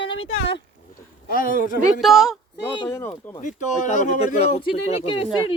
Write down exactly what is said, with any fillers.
la mitad. Ah, Listo. No, todavía no, toma. Listo, le vamos a perder. Si no hay que decirle.